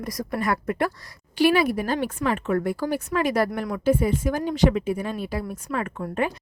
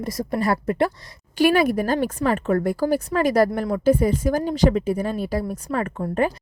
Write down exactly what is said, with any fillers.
ಕೊತ್ತಂಬರಿ ಸೊಪ್ಪನ್ನು ಹಾಕಿಬಿಟ್ಟು ಕ್ಲೀನಾಗಿ ಇದನ್ನು ಮಿಕ್ಸ್ ಮಾಡ್ಕೊಳ್ಬೇಕು. ಮಿಕ್ಸ್ ಮಾಡಿದಾದ್ಮೇಲೆ ಮೊಟ್ಟೆ ಸೇರಿಸಿ ಒಂದು ನಿಮಿಷ ಬಿಟ್ಟು ಇದನ್ನು ನೀಟಾಗಿ ಮಿಕ್ಸ್ ಮಾಡಿಕೊಂಡ್ರೆ